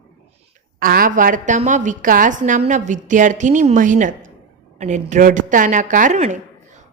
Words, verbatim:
આ વાર્તામાં વિકાસ નામના વિદ્યાર્થીની મહેનત અને દ્રઢતાના કારણે